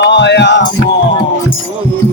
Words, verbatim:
দয়াময়